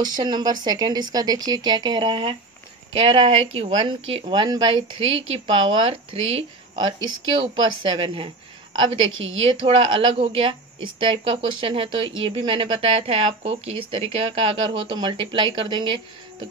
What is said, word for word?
Question number second इसका देखिए क्या कह रहा है। कह रहा है कि वन की वन बाई थ्री की पावर थ्री और इसके ऊपर सेवन है। अब देखिए ये थोड़ा अलग हो गया, इस टाइप का क्वेश्चन है, तो ये भी मैंने बताया था आपको कि इस तरीके का अगर हो तो मल्टीप्लाई कर देंगे तो